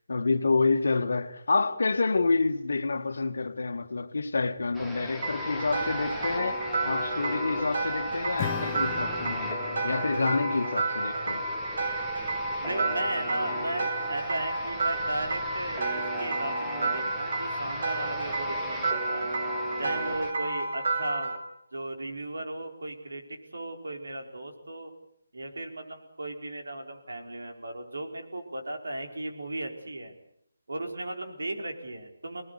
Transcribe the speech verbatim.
अभी तो वही चल रहा है। आप कैसे मूवीज देखना पसंद करते हैं, मतलब किस टाइप का, मतलब डायरेक्टर के हिसाब से देखते हैं, आप स्टोरी के हिसाब से देखते हैं, या एक्टर के हिसाब से देखते हैं, या फिर गाने के हिसाब से देखते हैं? भाई मैं ना मैं ऐसा है कि मैं डायरेक्ट उसके हिसाब से नहीं देखता, शानदार मूवी हो तो मैं देखता हूँ। चाहे वो कोई अच्छा जो रिव्यूअर हो, कोई क्रिटिक्स हो, कोई मेरा दोस्त हो, या फिर मतलब कोई भी मेरा मतलब फैमिली मेंबर हो जो मेरे को बताता है कि ये मूवी अच्छी है और उसने मतलब देख रखी है, तो मैं